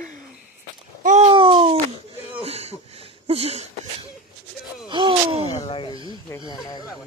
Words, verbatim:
Oh. Yo. Yo.